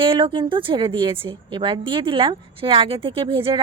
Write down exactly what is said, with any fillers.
তেলও কিন্তু ছেড়ে দিয়েছে। এবার দিয়ে দিলাম সেই আগে থেকে ভেজে